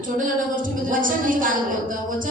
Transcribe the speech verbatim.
छोट्या छोट्या गोष्टीमध्ये वचन निघालं होतं. वचन